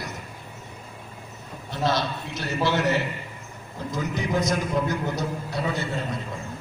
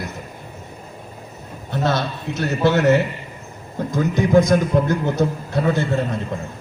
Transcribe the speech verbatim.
అన్న ఇట్లా చెప్పగానే ట్వంటీ పర్సెంట్ పబ్లిక్ మొత్తం కన్వర్ట్ అయిపోయారని చెప్పాను.